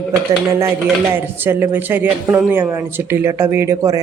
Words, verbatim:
ഇപ്പം തന്നെ അരിയെല്ലാം അരച്ചെല്ലാം വെച്ച് അരി അരക്കണമെന്ന് ഞാൻ കാണിച്ചിട്ടില്ല കേട്ടോ. വീഡിയോ കുറേ